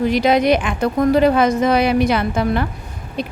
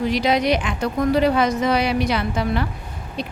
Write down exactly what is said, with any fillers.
সুজিটা যে এতক্ষণ ধরে ভাজতে হয় আমি জানতাম না।